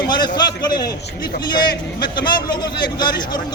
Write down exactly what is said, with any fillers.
हमारे साथ खड़े हैं। इसलिए मैं तमाम लोगों से गुजारिश करूंगा